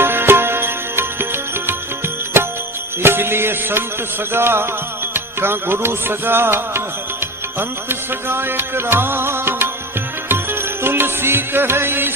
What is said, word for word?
इसलिए संत सगा का गुरु सगा अंत सगा एक राम। तुलसी कहे